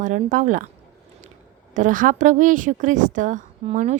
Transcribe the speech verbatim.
मरण पावला. तर हा प्रभू येशू ख्रिस्त मनुष्य